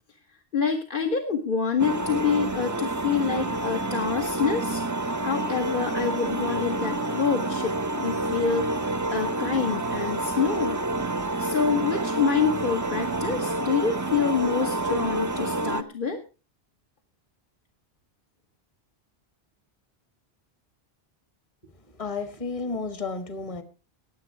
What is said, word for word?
Like I didn't want it to be uh, to feel like a taskless. However, I would wanted that growth should be feel uh, kind and slow. So, which mindful practice do you feel most drawn to start with? I feel most drawn to my